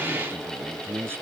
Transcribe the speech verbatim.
zumindest